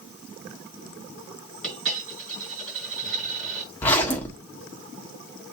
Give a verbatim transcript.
(no speech)